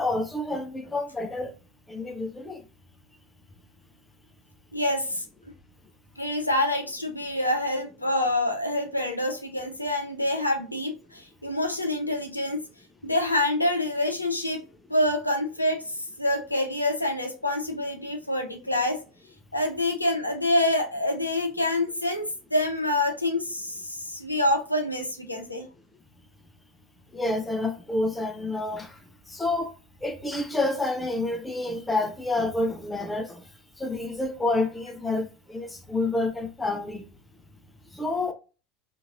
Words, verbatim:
Also help become better individually. Yes, it is our rights to be uh, help uh, help elders, we can say, and they have deep emotional intelligence. They handle relationship, uh, conflicts, uh, careers, and responsibility for declines. Uh, they can they they can sense them uh, things we often miss, we can say. Yes, and of course, and uh, so it teaches and immunity, empathy are good manners. So these are qualities help in schoolwork and family. So